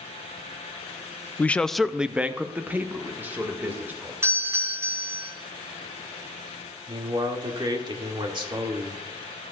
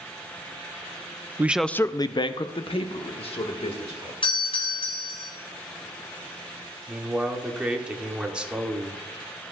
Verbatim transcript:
We shall certainly bankrupt the paper with this sort of business, Paul. Meanwhile, the grave digging went slowly.